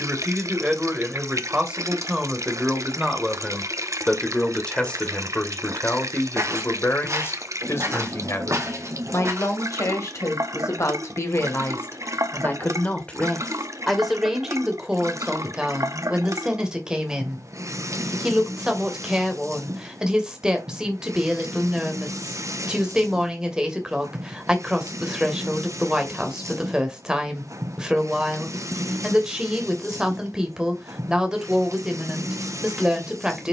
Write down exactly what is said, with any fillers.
He repeated to Edward in every possible tone that the girl did not love him, that the girl detested him for his brutality, his overbearingness, his drinking habits. My long-cherished hope was about to be realized, and I could not rest. I was arranging the cords on the gown when the senator came in. He looked somewhat careworn, and his step seemed to be a little nervous. Tuesday morning at eight o'clock I crossed the threshold of the White House for the first time, for a while, and that she, with the Southern people, now that war was imminent, must learn to practice